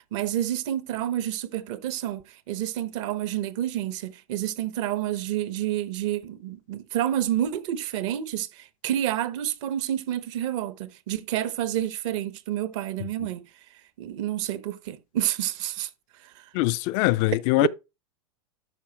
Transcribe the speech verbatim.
Mas existem traumas de superproteção, existem traumas de negligência, existem traumas de, de, de traumas muito diferentes criados por um sentimento de revolta, de quero fazer diferente do meu pai e da minha mãe. Não sei por quê. Justo. É, velho, eu acho